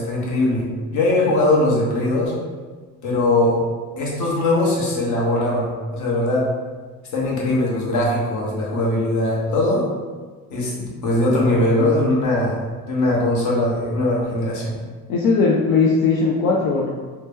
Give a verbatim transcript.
Era increíble. Yo había jugado los de Play dos, pero estos nuevos se se elaboraron. O sea, de verdad, están increíbles los gráficos, la jugabilidad, todo es pues de otro nivel, ¿no? De una, de una consola de nueva generación. Ese es del PlayStation cuatro.